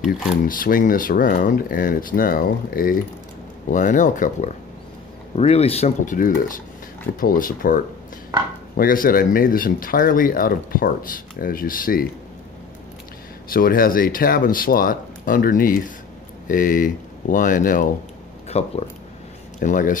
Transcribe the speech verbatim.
you can swing this around and it's now a Lionel coupler. Really simple to do this. Let me pull this apart. Like I said, I made this entirely out of parts, as you see. So it has a tab and slot underneath a Lionel coupler. And like I